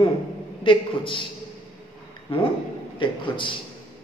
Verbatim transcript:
ମୁଁ ଦେଖୁଛି ମୁଁ ଦେଖୁଛି।